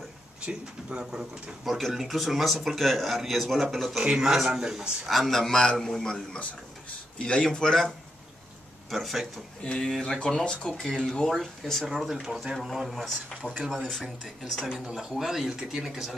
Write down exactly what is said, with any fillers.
Sí, estoy de acuerdo contigo. Porque el, incluso el Maza fue el que arriesgó la pelota. Qué mal anda el Maza. Anda mal, muy mal el Maza Rodríguez. Y de ahí en fuera, perfecto. Eh, reconozco que el gol es error del portero, no del Maza. Porque él va de frente, él está viendo la jugada y el que tiene que salir